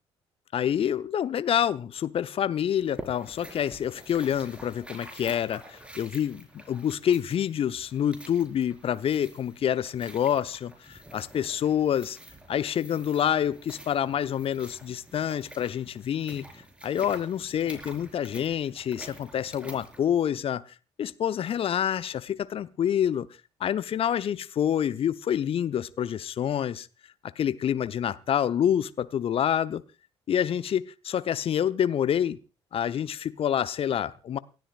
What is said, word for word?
Aí eu: "Não, legal, super família, tal". Só que aí se eu fiquei olhando pra ver como é que era, eu vi eu busquei vídeos no YouTube pra ver como que era esse negócio, as pessoas. Aí chegando lá eu quis parar mais ou menos distante pra gente vir. Aí: "Olha, não sei, tem muita gente, se acontece alguma coisa". Minha esposa: "Relaxa, fica tranquilo". Aí no final a gente foi, viu, foi lindo as projeções, aquele clima de Natal, luz pra todo lado. E a gente só que assim, eu demorei, a gente ficou lá, sei lá, uma